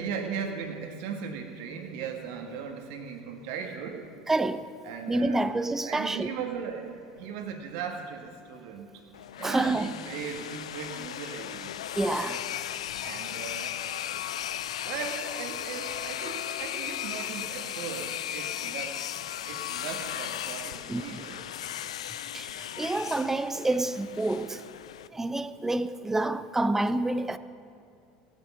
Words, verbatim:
Yeah, he has been extensively trained. He has uh, learned singing from childhood, Correct. and Maybe uh, that was his I think he passion. was a he was a disastrous student. Uh, he failed he failed miserably, Yeah. and uh, well, I, I, I think I think it's not in the effort. It's luck. It's luck that got him to be there. You know, sometimes it's both. I think like luck combined with